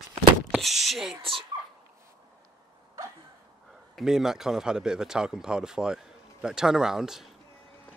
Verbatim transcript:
Shit! Me and Matt kind of had a bit of a talcum powder fight. Like, turn around.